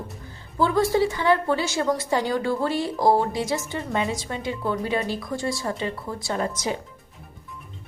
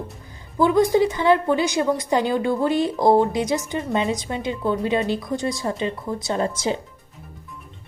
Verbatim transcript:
পূর্বস্থলী থানার পুলিশ এবং স্থানীয় ডুবুরি ও ডিজাস্টার ম্যানেজমেন্টের কর্মীরা নিখোঁজ ওই ছাত্রের খোঁজ চালাচ্ছে।